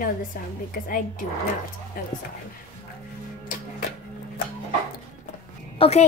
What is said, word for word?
know the song because I do not know the song. Okay.